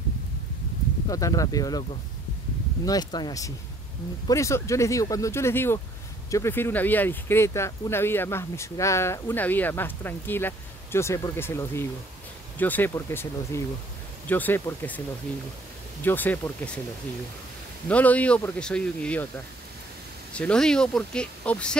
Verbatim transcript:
No tan rápido, loco. No es tan así. Por eso yo les digo, cuando yo les digo, yo prefiero una vida discreta, una vida más mesurada, una vida más tranquila, yo sé por qué se los digo. Yo sé por qué se los digo. Yo sé por qué se los digo. Yo sé por qué se los digo. No lo digo porque soy un idiota. Se los digo porque observo